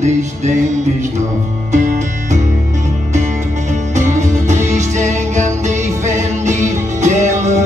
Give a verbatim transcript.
Desdém diz não.